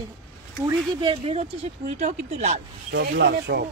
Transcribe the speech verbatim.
পুরি যে বের হচ্ছে সেই পুরিটাও কিন্তু লাল, সব লাল সব।